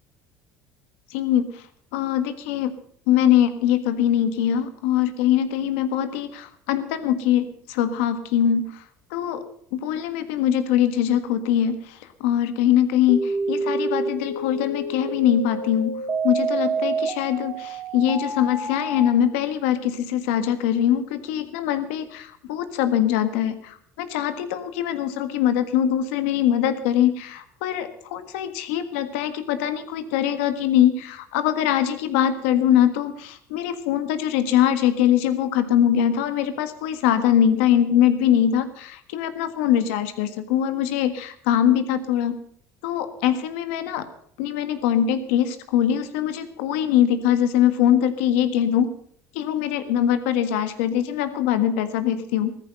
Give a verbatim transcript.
जी। अ, देखिए मैंने ये कभी नहीं किया और कहीं न कहीं मैं बहुत ही अंतर्मुखी स्वभाव की हूँ। तो बोलने में भी मुझे थोड़ी झिझक होती है और कहीं न कहीं ये सारी बातें दिल खोलकर मैं कह भी नहीं पाती हूँ। मुझे तो लगता है कि शायद ये जो समस्याएँ हैं ना, मैं पहली बार किसी से साझा कर रही हूँ क्योंकि एक ना मन पे बोझ-सा बन जाता है। मैं चाहती तो हूँ कि मैं दूसरों की मदद लूँ, दूसरे मेरी मदद करें, पर थोड़ा-सा एक झेप लगता है कि पता नहीं कोई करेगा कि नहीं। अब अगर आज ही की बात कर लूँ ना, तो मेरे फ़ोन का जो रिचार्ज है कह लीजिए वो ख़त्म हो गया था और मेरे पास कोई साधन नहीं था, इंटरनेट भी नहीं था कि मैं अपना फ़ोन रिचार्ज कर सकूँ और मुझे काम भी था थोड़ा। तो ऐसे में मैं ना अपनी मैंने कॉन्टैक्ट लिस्ट खोली, उसमें मुझे कोई नहीं दिखा जैसे मैं फ़ोन करके ये कह दूँ कि वो मेरे नंबर पर रिचार्ज कर दीजिए, मैं आपको बाद में पैसा भेजती हूँ।